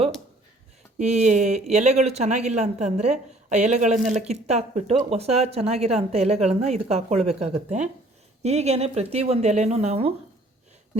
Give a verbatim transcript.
ಈ ಎಲೆಗಳು ಚೆನ್ನಾಗಿಲ್ಲ ಅಂತಂದರೆ ಆ ಎಲೆಗಳನ್ನೆಲ್ಲ ಕಿತ್ತಾಕ್ಬಿಟ್ಟು ಹೊಸ ಚೆನ್ನಾಗಿರೋ ಅಂಥ ಎಲೆಗಳನ್ನು ಇದಕ್ಕೆ ಹಾಕ್ಕೊಳ್ಬೇಕಾಗತ್ತೆ. ಹೀಗೇ ಪ್ರತಿಯೊಂದು ಎಲೆನೂ ನಾವು